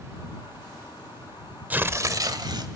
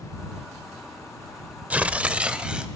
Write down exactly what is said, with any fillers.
(no speech)